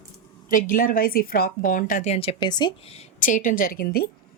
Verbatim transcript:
Regular wise ఈ frock బాగుంటుంది అని చెప్పేసి చేయటం జరిగింది.